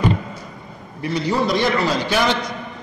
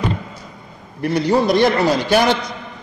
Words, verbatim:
بمليون ريال عماني، كانت